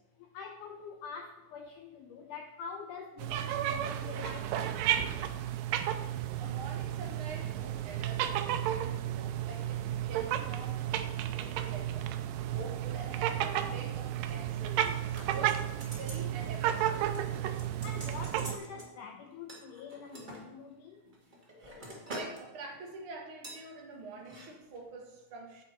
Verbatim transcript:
I want to ask a question to you that how does The morning sunlight energizes when it gets warm together. Both the heartbreak of cancers, both physically and emotionally. and what role does gratitude play in a morning routine? Like practicing gratitude in the morning should focus from